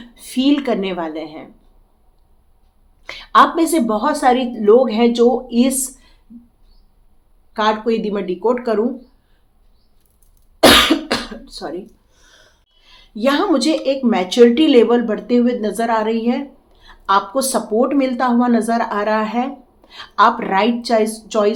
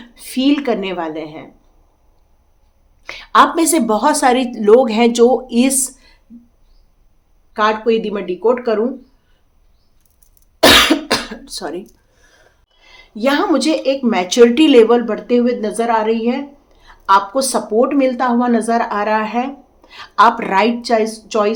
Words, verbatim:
Feel करने वाले हैं। आप में से बहुत सारे लोग हैं जो इस कार्ड को यदि मैं डिकोड करूं, सॉरी, यहाँ मुझे एक मैच्योरिटी लेवल बढ़ते हुए नजर आ रही है, आपको सपोर्ट मिलता हुआ नजर आ रहा है, आप राइट चॉइस चॉइस